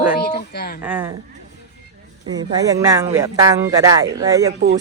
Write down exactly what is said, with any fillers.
ทั้งปีทั้งกลางอ่านี่พาอย่างนางแบบตังก็ได้พาอย่างปู